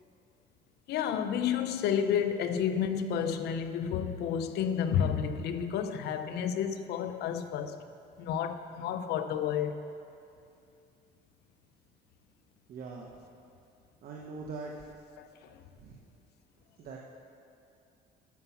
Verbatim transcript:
Yeah, we should celebrate achievements personally before posting them publicly because happiness is for us first, not not for the world. Yeah, I know that that